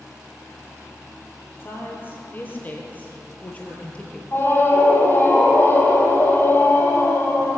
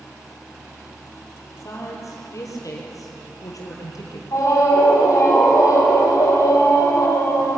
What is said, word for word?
Besides the estates, which were contributed